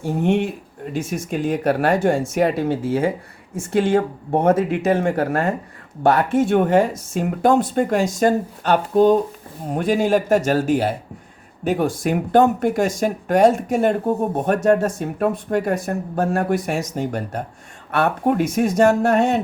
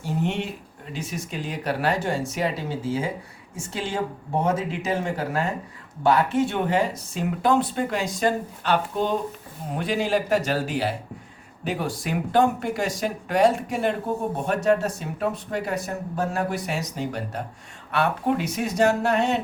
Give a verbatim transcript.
इन्हीं डिसीज़ के लिए करना है जो एनसीईआरटी में दिए है, इसके लिए बहुत ही डिटेल में करना है। बाकी जो है सिम्टम्स पे क्वेश्चन आपको मुझे नहीं लगता जल्दी आए। देखो सिम्टम पे क्वेश्चन ट्वेल्थ के लड़कों को बहुत ज़्यादा सिम्टम्स पे क्वेश्चन बनना कोई सेंस नहीं बनता। आपको डिसीज़ जानना है